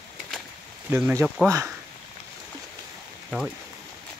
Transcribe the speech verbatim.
Đường này dốc quá. Rồi